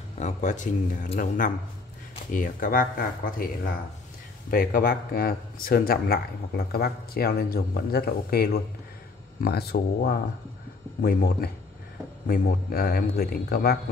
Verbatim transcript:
uh, quá trình uh, lâu năm thì các bác uh, có thể là về các bác uh, sơn dặm lại hoặc là các bác treo lên dùng vẫn rất là ok luôn. Mã số uh, mười một này, mười một uh, em gửi đến các bác